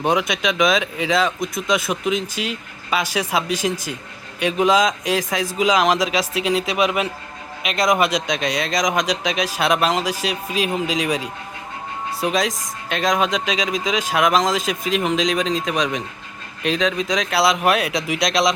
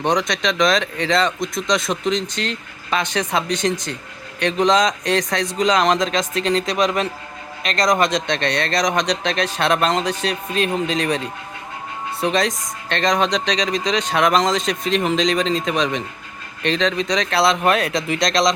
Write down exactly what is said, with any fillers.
বড় চারটা ডয়ের, এটা উচ্চতা সত্তর ইঞ্চি, পাশে ছাব্বিশ ইঞ্চি। এগুলা এই সাইজগুলো আমাদের কাছ থেকে নিতে পারবেন এগারো হাজার টাকায়। এগারো হাজার টাকায় সারা বাংলাদেশে free home delivery. So guys, এগারো হাজার টাকার ভিতরে সারা বাংলাদেশে ফ্রি হোম ডেলিভারি নিতে পারবেন। এইটার ভিতরে কালার হয়, এটা দুইটা কালার